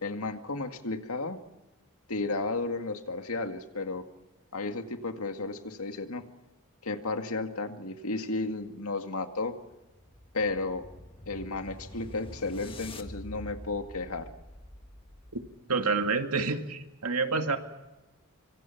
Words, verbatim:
El man, como explicaba, tiraba duro en los parciales, pero hay ese tipo de profesores que usted dice, no, qué parcial tan difícil, nos mató, pero el man explica excelente, entonces no me puedo quejar. Totalmente. A mí me pasa